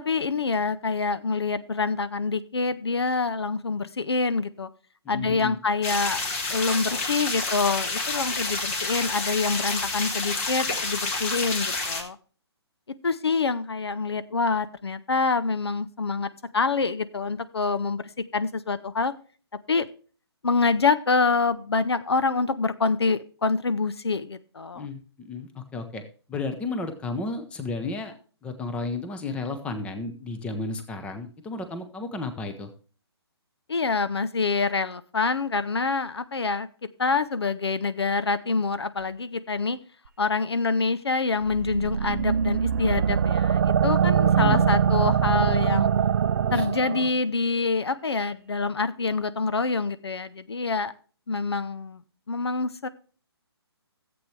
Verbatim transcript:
Tapi ini ya, kayak ngelihat berantakan dikit, dia langsung bersihin gitu. Ada Mhm yang mhm. kayak belum bersih gitu, itu langsung dibersihin, ada yang berantakan sedikit, dibersihin gitu. Itu sih yang kayak ngelihat, wah ternyata memang semangat sekali gitu untuk, eee, membersihkan sesuatu hal, tapi mengajak, eee, banyak orang untuk berkonti kontribusi gitu. Mhm mhm, oke oke. Berarti menurut kamu sebenarnya gotong royong itu masih relevan kan di zaman sekarang? Itu menurut kamu kamu kenapa itu? Iya, masih relevan karena apa ya, kita sebagai negara timur, apalagi kita ini orang Indonesia yang menjunjung adab dan istiadab ya, itu kan salah satu hal yang terjadi di apa ya, dalam artian gotong royong gitu ya. Jadi ya memang memang se